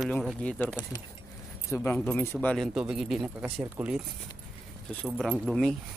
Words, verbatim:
yung radiator kasi sobrang dumi, subali yung tubig hindi nakaka-circulate, so sobrang dumi.